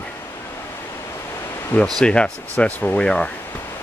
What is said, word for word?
We'll see how successful we are.